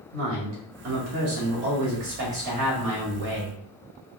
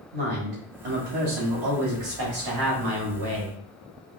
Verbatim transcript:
Mind, I'm a person who always expects to have my own way.